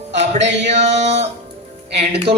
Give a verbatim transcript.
આપણે અહીંયા એન્ડ તો